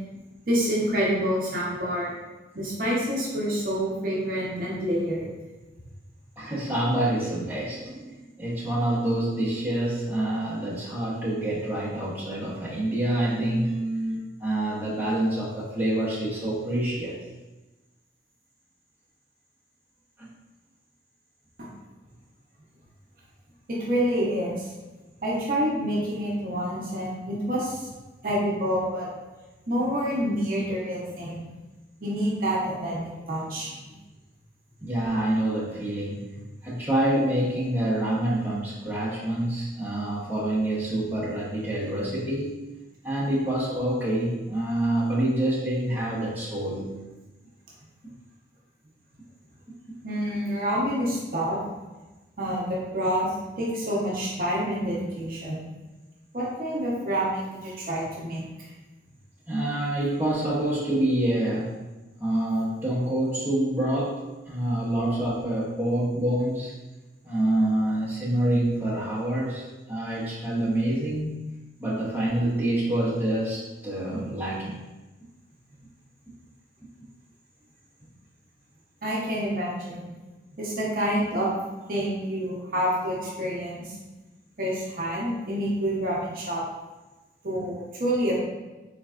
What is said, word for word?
this incredible sambar. The spices were so fragrant and layered. Sambar is the best. It's one of those dishes uh, that's hard to get right outside of uh, India. I think uh, the balance of the flavors is so precious. It really is. I tried making it once and it was edible, but nowhere near the real thing. You need that authentic touch. Yeah, I know that feeling. I tried making a ramen from scratch once, uh, following a super uh, detailed recipe, and it was okay, uh, but it just didn't have that soul. Mm, ramen is tough. Uh, the broth takes so much time and dedication. What kind of ramen did you try to make? Uh, it was supposed to be a uh, tonkotsu broth, uh, lots of uh, pork bones uh, simmering for hours. Uh, it smelled amazing, but the final taste was just uh, lacking. I can imagine. It's the kind of thing you have to experience firsthand in a good ramen shop to truly